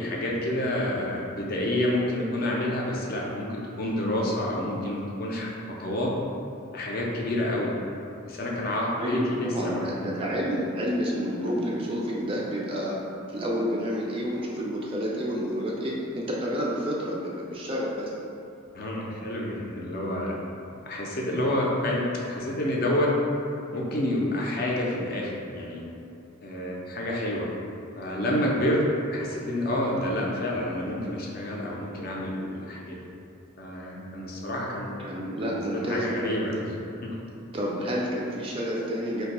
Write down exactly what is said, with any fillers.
حاجات كده بدائية ممكن أكون أعملها، بس لأ، ممكن تكون دراسة أو ممكن تكون ح خطوات لحاجات كبيرة أوي، بس أنا كان عقليتي لسه آه، ده ده ده علم، علم اسمه problem solving ده بيبقى في الأول بنعمل إيه وبنشوف المدخلات إيه والمخرجات إيه، أنت بتعملها بالفطرة ب ب بالشغف بس. آه، حلو جدًا، اللي هو حسيت اللي هو فاهم، حسيت إن دوّة ممكن يبقى حاجة في الآخر، يعني آآ، حاجة حلوة، فلمّا كبرت حسيت إن آه، ده لأ فعلًا أنا ممكن أشتغل أو ممكن أعمل الحاجات دي، فكان الصراحة كانت لأ، ال ممتاز. الحاجة غريبة دي. طب هل كان في شغف تاني ج